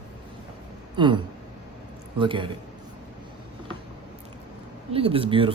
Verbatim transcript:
Mm. Look at it. Look at this beautiful